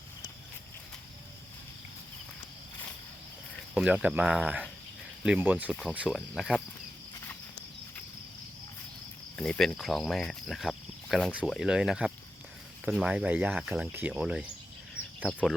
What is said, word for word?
ผมย้อนกลับมาริมบนสุดของสวนนะครับอันนี้เป็นคลองแม่นะครับกำลังสวยเลยนะครับต้นไม้ใบหญ้ากำลังเขียวเลยถ้าฝน